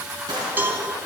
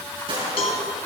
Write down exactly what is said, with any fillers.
(no speech)